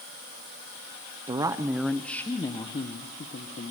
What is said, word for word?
The right mirror and she now him, he continued.